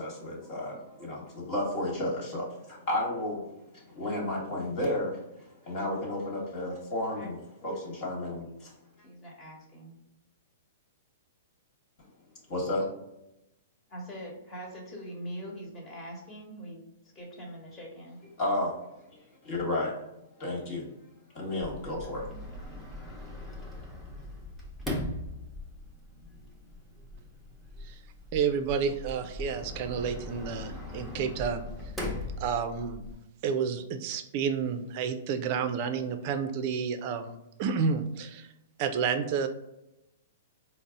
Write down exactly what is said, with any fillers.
with, uh, you know, with love for each other. So I will land my plane there, and now we can open up the forum and folks can chime in. He's been asking. What's that? I said, how's it to Emil? He's been asking. We skipped him in the check-in. Oh, you're right. Thank you. Emil, go for it. Hey everybody, uh, yeah, it's kind of late in the, in Cape Town. Um, it was, it's been, I hit the ground running. Apparently, um, Atlanta